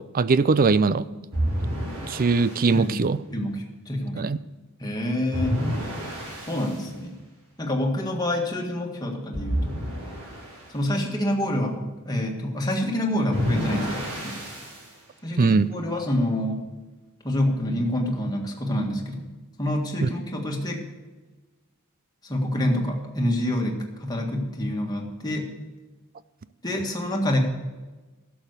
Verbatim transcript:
上げることが今の中期目標。中目標。中期目標だね。へえ。そうなんですね。なんか僕の場合、中期目標とかで言うと、その最終的なゴールは、えっと、最終的なゴールは僕やってないんですけど、最終的なゴールはその、途上国の貧困とかをなくすことなんですけど、その中期目標として、その国連とか エヌジーオー で働くっていうのがあって、で、その中で、